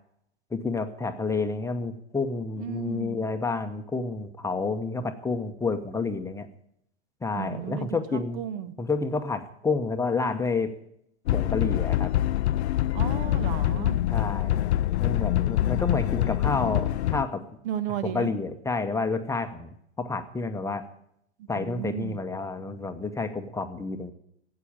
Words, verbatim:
ไปกินแบบแถบทะเลอะไรเงี้ยมีกุ้งอืมีมอะไรบ้างมีกุ้งเผามีข้าวผัดกุ้งป่วยผงกะหรี่อะไรเงี้ยใช่อ๋อแล้วผมเป็นคนชอบกินชอบกุ้งผมชอบกินข้าวผัดกุ้งแล้วก็ราดด้วยผงกะหรี่อะครับอ๋อเหรอใช่มันเหมือนมันก็เหมือนกินกับข้าวข้าวกับนัวนัวดีผงกะหรี่อะใช่แต่ว่ารสชาติของข้าวผัดที่มันแบบว่าใส่นู่นใส่นี่มาแล้วอะมันแบบรสชาติกลมกล่อมดีเลย